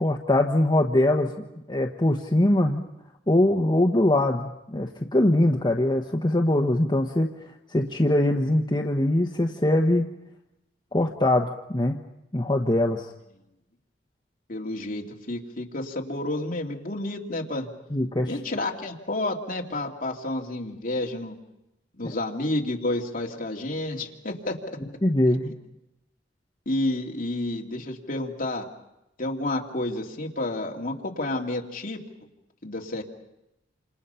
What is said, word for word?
cortados em rodelas é, por cima ou, ou do lado. É, fica lindo, cara, e é super saboroso. Então você, você tira eles inteiros ali e você serve cortado, né? Em rodelas. Pelo jeito, fica, fica saboroso mesmo e bonito, né? Pra Fica. gente tirar aqui a foto, né? Pra passar umas invejas no- nos amigos, igual eles fazem com a gente. Desse jeito. E, e deixa eu te perguntar, tem alguma coisa assim para um acompanhamento típico que dá certo?